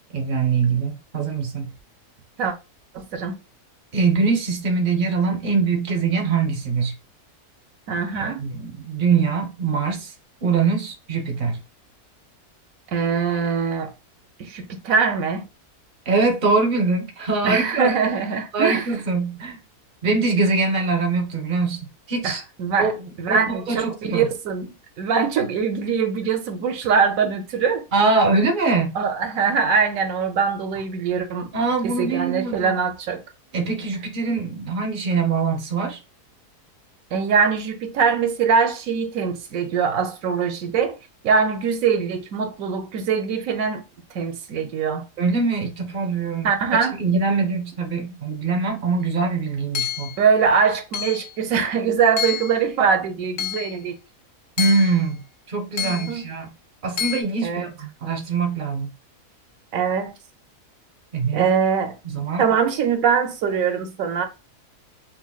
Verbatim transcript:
evrenle ilgili. Hazır mısın? Tamam, hazırım. E, Güneş sisteminde yer alan en büyük gezegen hangisidir? Aha. Dünya, Mars, Uranüs, Jüpiter. Ee, Jüpiter mi? Evet, doğru bildin. Harika. Harikasın. Benim de hiç gezegenlerle aram yoktur, biliyor musun? Hiç. O, Ben, o ben konuda çok çok sıfırım. biliyorsun. Ben çok ilgiliyim biliyorsun burçlardan ötürü. Aa, öyle mi? A- Aynen oradan dolayı biliyorum. Aa, bunu Gezegenler falan bilmiyordum. az çok. E peki Jüpiter'in hangi şeyle bağlantısı var? E, Yani Jüpiter mesela şeyi temsil ediyor astrolojide. Yani güzellik, mutluluk, güzelliği falan temsil ediyor. Öyle mi? İlk defa duyuyorum. Gerçekten Aha. ilgilenmediğim için tabii hani bilemem ama güzel bir bilgiymiş bu. Böyle aşk, meşk, güzel güzel duygular ifade ediyor, güzellik. Hmm, çok Hı güzelmiş hı. ya. Aslında ilginç bir Evet. alan. Araştırmak lazım. Evet. Evet. Ee, o zaman Tamam şimdi ben soruyorum sana.